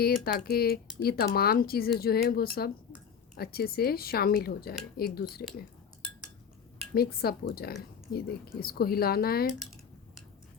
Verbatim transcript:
ताकि ये तमाम चीज़ें जो हैं वो सब अच्छे से शामिल हो जाएं, एक दूसरे में मिक्स अप हो जाए। ये देखिए, इसको हिलाना है